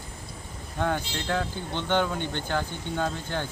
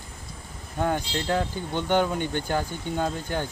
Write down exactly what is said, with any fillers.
হ্যাঁ সেটা ঠিক বলতে পারবো না বেঁচে আছি কি না বেঁচে আছি।